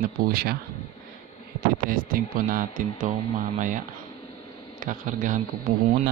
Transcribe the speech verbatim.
na po siya. Iti-testing po natin to mamaya. Kakargahan ko po muna.